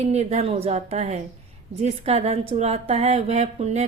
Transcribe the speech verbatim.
निधन हो जाता है। जिसका धन चुराता है वह पुण्य